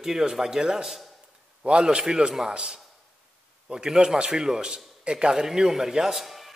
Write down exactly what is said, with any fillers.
κύριος Βαγγέλας, ο άλλος φίλος μας, ο κοινός μας φίλος εκαγρινίου μεριάς,